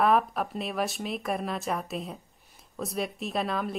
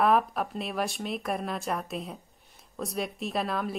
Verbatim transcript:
आप अपने वश में करना चाहते हैं। उस व्यक्ति का नाम